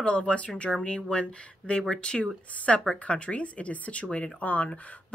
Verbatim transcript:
of Western Germany when they were two separate countries. It is situated on